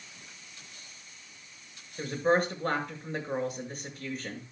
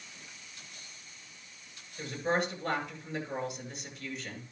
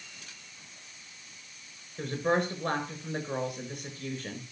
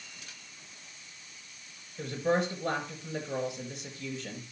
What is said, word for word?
There was a burst of laughter from the girls at this effusion.